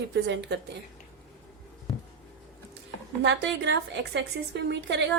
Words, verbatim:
Represent करते हैं। ना तो ये ग्राफ एक्स एक्सिस पे मीट करेगा